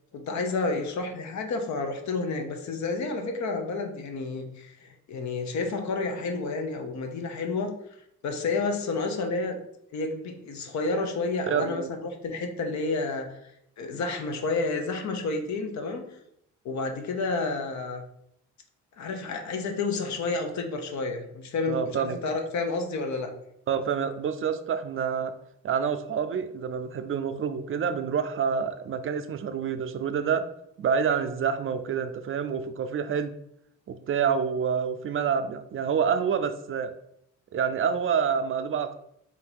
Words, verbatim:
كنت عايزة يشرح لي حاجة فرحت له هناك. بس الزقازيق على فكرة بلد يعني، يعني شايفها قرية حلوة يعني أو مدينة حلوة. بس هي بس ناقصها اللي هي هي كبي- صغيرة شوية. أو أنا مثلا رحت الحتة اللي هي زحمة شوية، هي زحمة شويتين تمام. وبعد كده عارف عايزة توسع شوية أو تكبر شوية. مش فاهم، اه، مش عارف أنت فاهمك. فاهم قصدي ولا لأ؟ اه، فاهم. بص يا اسطى، احنا يعني انا واصحابي لما بنحب نخرج وكده بنروح آه، مكان اسمه شرويدة. شرويدة ده بعيد عن الزحمة وكده، انت فاهم، وفي كافيه حلو وبتاع و- وفي ملعب، يعني هو قهوة بس، يعني قهوة مقلوبة